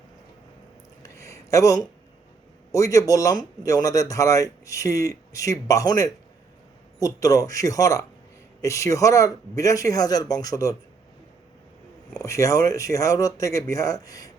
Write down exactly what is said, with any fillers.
এবং ওই যে বললাম যে ওনাদের ধারায় শি শিব বাহনের পুত্র শিহরা, এই শিহরার বিরাশি হাজার বংশধর, শিহার শিহারত থেকে বিহা